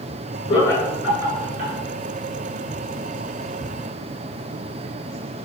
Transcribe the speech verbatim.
(no speech)